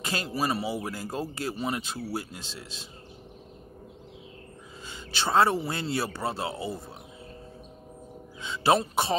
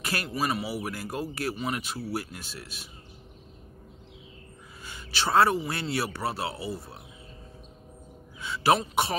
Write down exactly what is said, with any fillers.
Can't win them over, then go get one or two witnesses. Try to win your brother over. Don't call